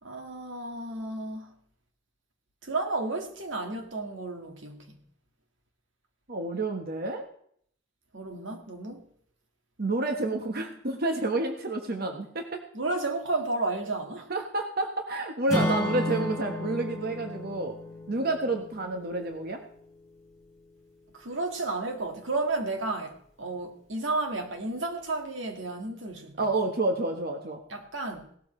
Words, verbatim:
아, 드라마 오에스티는 아니었던 걸로 기억해. 어, 어려운데? 어렵나? 너무? 노래 제목, 노래 제목 힌트로 주면 안 돼? 노래 제목하면 바로 알지 않아? 몰라, 나 노래 제목을 잘 모르기도 해가지고. 누가 들어도 다 아는 노래 제목이야? 그렇진 않을 것 같아. 그러면 내가 어, 이상하면 약간 인상착의에 대한 힌트를 줄게. 아, 어, 좋아, 좋아, 좋아, 좋아. 약간